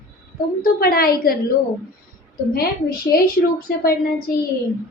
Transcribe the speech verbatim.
तुम तो पढ़ाई कर लो, तुम्हें विशेष रूप से पढ़ना चाहिए।